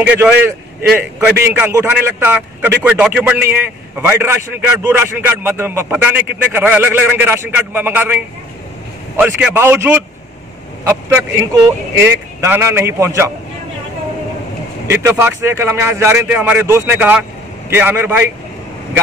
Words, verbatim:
के जो है कभी इनका अंगूठा नहीं लगता, कभी कोई डॉक्यूमेंट नहीं है, white ration card, blue ration card, पता नहीं कितने अलग अलग रंग के राशन कार्ड मंगा रहे हैं और इसके बावजूद अब तक इनको एक दाना नहीं पहुंचा। इत्तेफाक से कल हम यहाँ से जा रहे थे, हमारे दोस्त ने कहा कि आमिर भाई